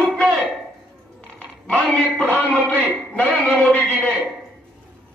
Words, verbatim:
माननीय प्रधानमंत्री नरेंद्र मोदी जी ने